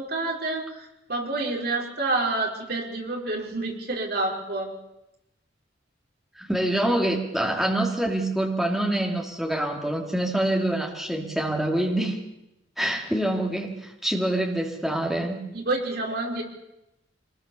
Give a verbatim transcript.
ma poi in realtà ti perdi proprio in un bicchiere d'acqua. Beh, diciamo che a nostra discolpa non è il nostro campo, non se nessuna delle due è una scienziata, quindi diciamo che ci potrebbe stare. E poi diciamo anche